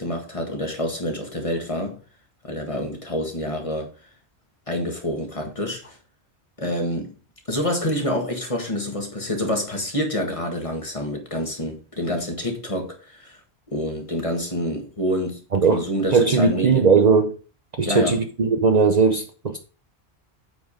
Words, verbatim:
gemacht hat und der schlauste Mensch auf der Welt war, weil er war irgendwie tausend Jahre eingefroren praktisch. Ähm, sowas könnte ich mir auch echt vorstellen, dass sowas passiert. Sowas passiert ja gerade langsam mit, ganzen, mit dem ganzen TikTok und dem ganzen hohen Und auch Konsum der sozialen ChatGPT, Medien. also durch Ja, ja. ChatGPT wird man ja selbst